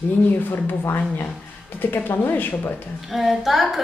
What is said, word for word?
лінію фарбування. Ти таке плануєш робити? Е, так.